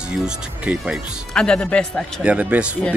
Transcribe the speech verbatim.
used K pipes. And they're the best, actually. They're the best for yeah.